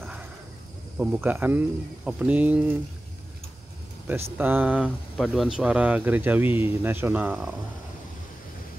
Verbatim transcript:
pembukaan opening Pesta Paduan Suara Gerejawi Nasional.